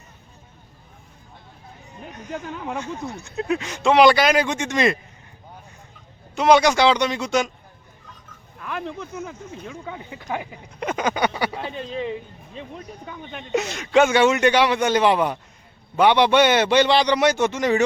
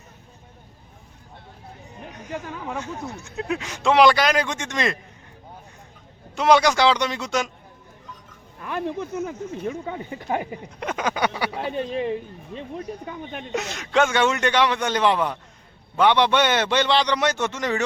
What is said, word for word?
तुम्हाला काय नाही गुतीत मी तुम्हाला कसं काय वाटतं मी गुतन कस काय उलटे काम चालले बाबा बाबा बैल बाजार माहित हो तुने व्हिडिओ